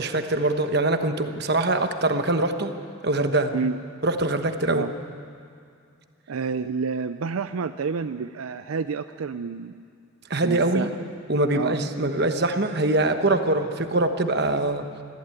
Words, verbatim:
مش فيها كتير برضه يعني. انا كنت بصراحه اكتر مكان رحته الغردقه. امم رحت الغردقه كتير قوي. اه آه، البحر الأحمر تقريبا بيبقى هادي أكتر من من هادي قوي الساحل. وما بيبقاش اه ما بيبقاش زحمه. هي كره كره في كره بتبقى